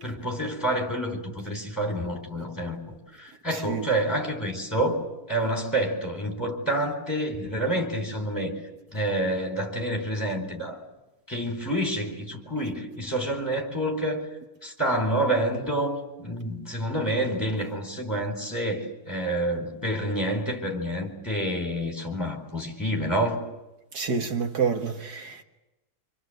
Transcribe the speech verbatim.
per poter fare quello che tu potresti fare in molto meno tempo. Ecco, Sì, cioè anche questo è un aspetto importante, veramente secondo me, eh, da tenere presente, da- che influisce, su cui i social network stanno avendo, mh, secondo me, delle conseguenze eh, per niente, per niente, insomma, positive, no? sì, sono d'accordo.